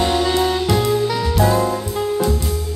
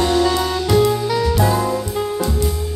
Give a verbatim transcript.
(no speech)